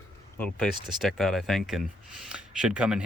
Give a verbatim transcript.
little place to stick that, I think, and should come in